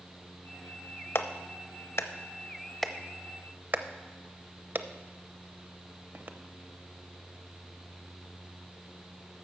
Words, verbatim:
(no speech)